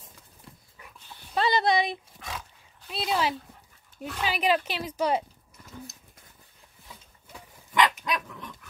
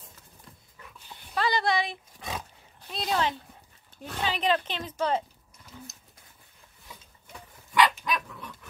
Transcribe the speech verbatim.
Follow, buddy. What are you doing? You're trying to get up Cammy's butt.